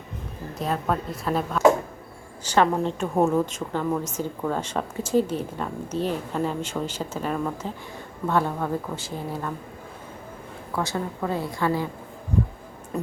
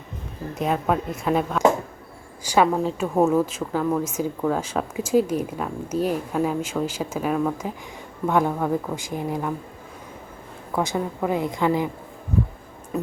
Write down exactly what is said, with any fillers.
দেওয়ার পর এখানে সামান্য একটু হলুদ, শুকনো মরিচের গুঁড়া সব কিছুই দিয়ে দিলাম। দিয়ে এখানে আমি সরিষার তেলের মধ্যে ভালোভাবে কষিয়ে নিলাম। কষানোর পরে এখানে